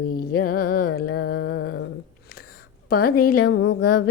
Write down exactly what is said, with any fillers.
ఉయ్యాల పదిలముగా